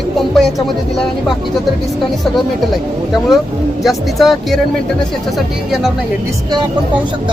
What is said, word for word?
Pump याच्यामध्ये दिला आणि बाकीच्या तर डिस्क आणि सगळं मेटल आहे, त्यामुळं जास्तीचा केअर अँड मेंटेनन्स याच्यासाठी येणार नाही. डिस्क आपण पाहू शकता